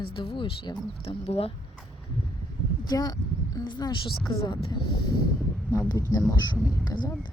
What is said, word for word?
Не здивуєш, я там була. Я не знаю, що сказати. Мабуть, нема що мені казати.